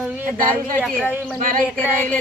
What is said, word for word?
दहावी अकरावी म्हणजे